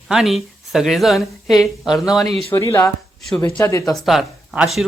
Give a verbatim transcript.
आणि सगळेजण हे अर्णव आणि ईश्वरीला शुभेच्छा देत असतात, आशीर्वाद